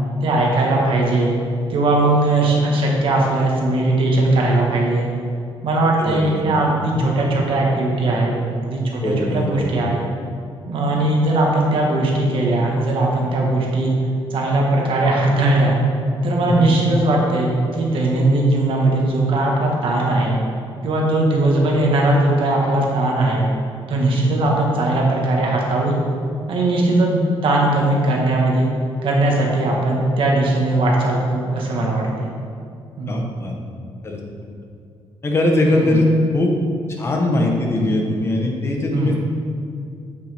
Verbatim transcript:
ते ऐकायला पाहिजे किंवा मग अ, श शक्य असल्यास मेडिटेशन करायला पाहिजे. मला वाटतंय ह्या अगदी छोट्या-छोट्या ॲक्टिव्हिटी आहेत. अगदी छोट्या-छोट्या गोष्टी आहेत. आणि जर आपण त्या गोष्टी केल्या, जर आपण त्या गोष्टी चांगल्या प्रकारे हाताळल्या, तर मला निश्चितच वाटतंय, की दैनंदिन जीवनामध्ये जो काही आपला ताण आहे किंवा जो दिवसभर येणारा जो काही आपला ताण आहे, तो निश्चितच आपण चांगल्या प्रकारे हाताळू आणि निश्चितच ताण कमी करण्यामध्ये करण्यासाठी आपण त्या दिशेने वाटचाल करू, असं मला वाटतंय. क्या बात है! खरंच, खरंच, खरंच. नाही खरंच एकंदरीत खूप छान माहिती दिली आहे तुम्ही आणि ते जे तुम्ही